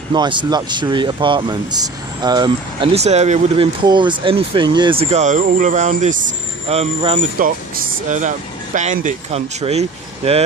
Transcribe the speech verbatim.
nice luxury apartments. Um, and this area would have been poor as anything years ago, all around this, um, around the docks, uh, that bandit country. Yeah.